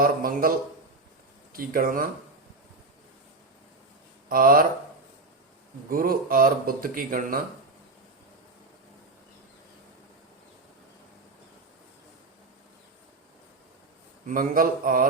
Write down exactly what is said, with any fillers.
और मंगल की गणना और गुरु और बुध की गणना मंगल और